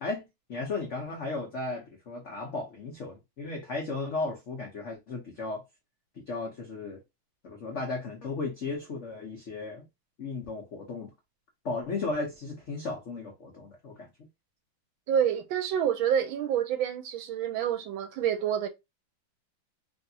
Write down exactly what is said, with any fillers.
哎，你还说你刚刚还有在比如说打保龄球，因为台球和高尔夫感觉还是比较比较就是怎么说，大家可能都会接触的一些运动活动吧。保龄球还其实挺小众的一个活动的，我感觉。对，但是我觉得英国这边其实没有什么特别多的